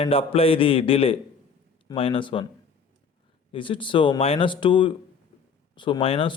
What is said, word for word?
and apply the delay minus one. Is it? So minus two, so minus